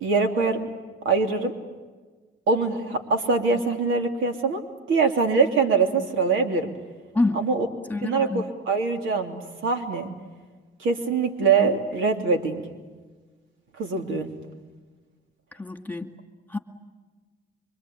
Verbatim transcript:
bir yere koyarım, ayırırım. Onu asla diğer sahnelerle kıyaslamam. Diğer sahneleri kendi arasında sıralayabilirim. Hı. Ama o Söyle kenara bakalım. koyup ayıracağım sahne kesinlikle Red Wedding. Kızıl Düğün. Kızıl Düğün. Ha.